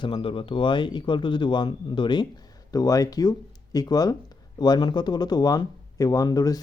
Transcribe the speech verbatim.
মান ধরবো। তো ওয়াই ইকুয়াল টু যদি ওয়ান ধরি তো ওয়াই কিউব ইকুয়াল ওয়াই মান কত বলো তো ওয়ান, এই ওয়ান ধরেছি